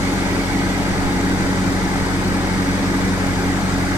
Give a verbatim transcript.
(no speech)